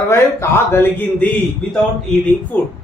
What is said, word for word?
Survive కాగలిగింది without eating food.